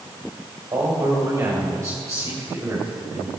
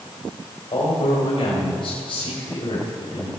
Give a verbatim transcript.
All group organics seek the earth,